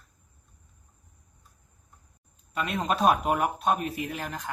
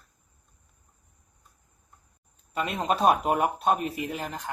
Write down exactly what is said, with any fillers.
ตอนนี้ผมก็ถอดตัวล็อกท่อ พี วี ซี ได้แล้วนะครับ